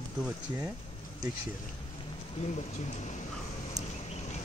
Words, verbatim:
दो बच्चे हैं, एक शेर है। तीन बच्चे हैं।